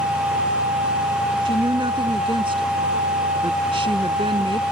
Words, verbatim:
She knew nothing against it, but she had been with